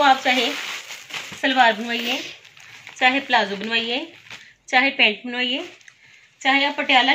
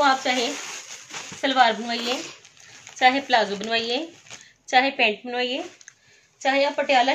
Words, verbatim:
आप चाहे सलवार बनवाइए, चाहे प्लाजो बनवाइए, चाहे पैंट बनवाइए, चाहे आप पटियाला